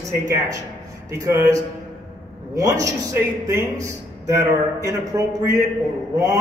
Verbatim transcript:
take action. Because once you say things that are inappropriate or wrong,